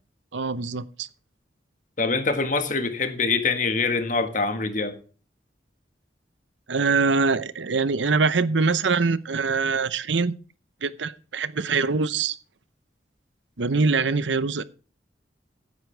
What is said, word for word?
اه بالظبط. طب انت في المصري بتحب ايه تاني غير النوع بتاع عمرو دياب؟ آه يعني انا بحب مثلا آه شيرين جدا، بحب فيروز، بميل لاغاني فيروز